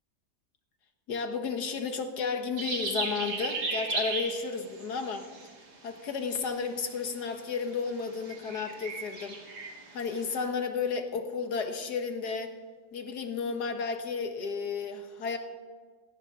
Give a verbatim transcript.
Ya bugün iş yerinde çok gergin bir zamandı. Gerçi arada yaşıyoruz bunu ama hakikaten insanların psikolojisinin artık yerinde olmadığını kanaat getirdim. Hani insanlara böyle okulda, iş yerinde, ne bileyim normal belki e, hayat